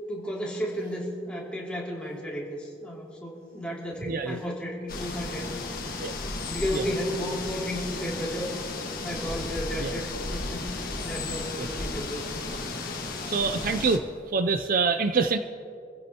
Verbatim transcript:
to cause a shift in this uh, patriarchal mindset, I guess. Uh, so that's the thing. Yeah, Unfortunately, we can't get it. We can only have more, more things to get better. I thought that that's it. That's what I was thinking. So thank you for this uh, interesting